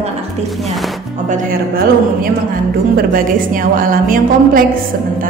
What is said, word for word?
Aktifnya, obat herbal umumnya mengandung berbagai senyawa alami yang kompleks, sementara